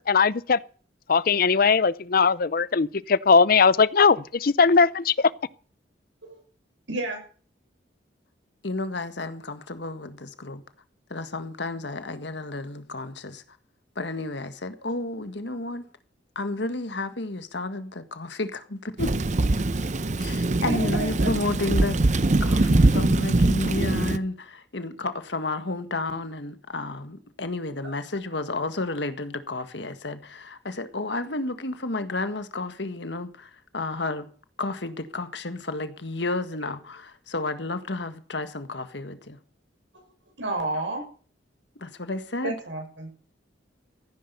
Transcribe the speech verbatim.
And I just kept talking anyway, like, even though I was at work and people kept calling me. I was like, no, did she send a message yet? Yeah. You know, guys, I'm comfortable with this group. There are sometimes I, I get a little conscious. But anyway, I said, oh, you know what? I'm really happy you started the coffee company. And, you know, you're promoting the coffee from India and in, co- from our hometown. And um, anyway, the message was also related to coffee. I said, I said, oh, I've been looking for my grandma's coffee, you know, uh, her coffee decoction for like years now. So I'd love to have try some coffee with you. Aw, That's what I said. that's awesome.